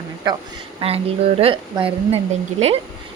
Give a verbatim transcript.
കേട്ടോ. ബാംഗ്ലൂർ വരുന്നുണ്ടെങ്കിൽ